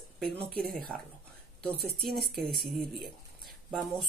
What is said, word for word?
pero no quieres dejarlo. Entonces tienes que decidir bien. Vamos